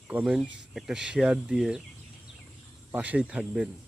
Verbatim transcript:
Comments, একটা share দিয়ে পাশেই থাকবেন।